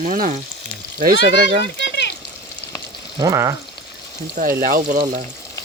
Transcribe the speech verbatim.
ಮಾಡೋಣ ರೈಸ್ ಅದ್ರಾಗ ಹ್ಞೂ ಅಂತ ಇಲ್ಲಿ ಯಾವ ಬರೋಲ್ಲ